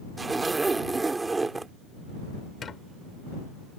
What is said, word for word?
(no speech)